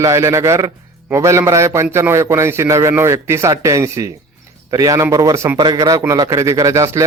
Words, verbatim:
Ahilyanagar. Mobile number आहे पंच्याण्णव एकोणऐंशी नव्याण्णव एकतीस अठ्ठ्याऐंशी. तर या नंबरवर संपर्क करा कुणाला खरेदी करायचे असल्यास.